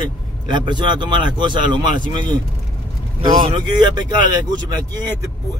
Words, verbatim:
la persona toma las cosas a lo mal, ¿sí me entiendes? Pero no. Si no quiero ir a pecar, escúcheme, aquí en este,